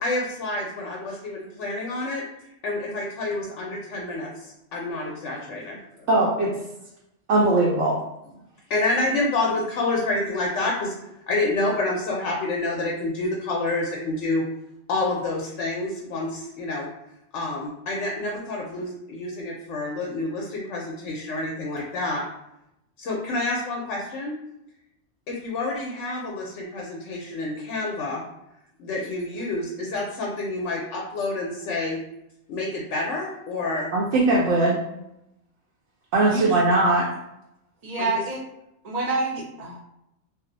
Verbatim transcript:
I have slides when I wasn't even planning on it, and if I tell you it was under ten minutes, I'm not exaggerating. Oh, it's unbelievable. And then I didn't bother with colors or anything like that, because I didn't know, but I'm so happy to know that I can do the colors, I can do all of those things once, you know. Um, I ne never thought of using it for a new listing presentation or anything like that. So can I ask one question? If you already have a listing presentation in Canva that you use, is that something you might upload and say, make it better, or? I think I would. I don't see why not. Yeah, it, when I,